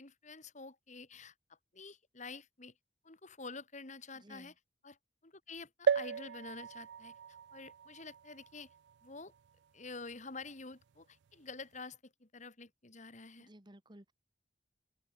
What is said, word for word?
Influence होके अपनी life में उनको फॉलो करना चाहता जी। है और उनको कहीं अपना आइडल बनाना चाहता है। और मुझे लगता है देखिए वो अ, हमारी यूथ को एक गलत रास्ते की तरफ लेके जा रहा है। जी, बिल्कुल।